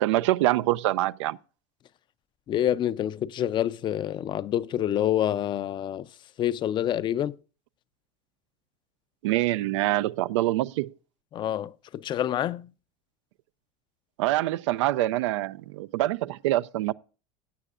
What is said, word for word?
طب ما تشوف لي يا عم فرصة معاك يا عم. ليه يا ابني انت مش كنت شغال في مع الدكتور اللي هو فيصل ده تقريبا؟ مين يا دكتور عبد الله المصري؟ اه مش كنت شغال معاه؟ اه يا عم لسه معاه زي ما انا. وبعدين فتحت لي اصلا